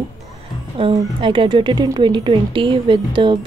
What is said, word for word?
Uh, I graduated in twenty twenty with the